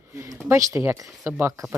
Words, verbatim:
Бачите, як собака